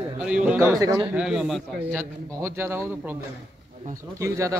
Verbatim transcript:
कम से कम बहुत ज्यादा हो तो प्रॉब्लम है, क्यों ज्यादा